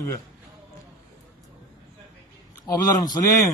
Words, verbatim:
Ablalarım söyleyeyim.